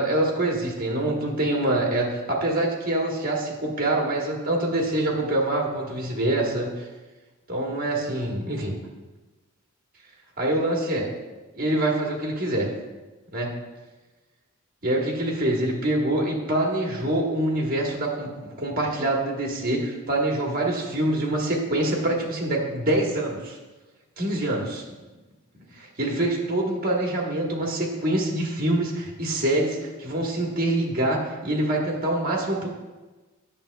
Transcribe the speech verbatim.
Elas coexistem, não, não tem uma. É, apesar de que elas já se copiaram, mas tanto a D C já copiou a Marvel quanto vice-versa. Então não é assim, enfim. Aí o lance é, ele vai fazer o que ele quiser, né? E aí o que, que ele fez? Ele pegou e planejou o universo da, compartilhado da D C, planejou vários filmes e uma sequência para tipo assim, dez anos, quinze anos. E ele fez todo um planejamento, uma sequência de filmes e séries que vão se interligar e ele vai tentar o máximo